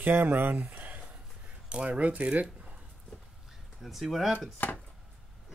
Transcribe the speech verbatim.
camera on while I rotate it and see what happens.